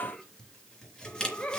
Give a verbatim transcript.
(no speech)